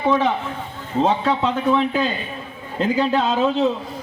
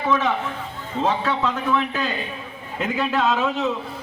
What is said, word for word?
కూడా ఒక్క పథకం అంటే, ఎందుకంటే ఆ రోజు